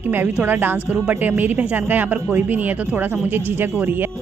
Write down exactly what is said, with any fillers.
कि मैं भी थोड़ा डांस करूं, बट मेरी पहचान का यहाँ पर कोई भी नहीं है तो थोड़ा सा मुझे झिझक हो रही है।